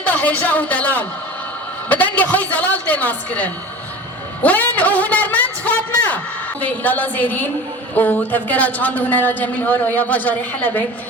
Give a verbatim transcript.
دا هجا و دلال بدنگ خوی زلال تماس کرن وين هنرمند فاطمه هلال زيرين وتذكرة چاند هنرا جميل هورو يا باجاري حلبة